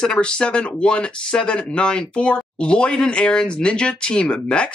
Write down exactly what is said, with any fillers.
at number seven one seven nine four, Lloyd and Aaron's Ninja Team Mechs.